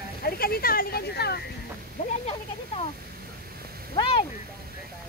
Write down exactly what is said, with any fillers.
Halika dito, halika dito. Dalihan niyo, halika dito. Wen!